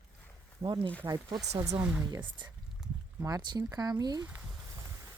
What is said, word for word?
Morning Light podsadzony jest marcinkami.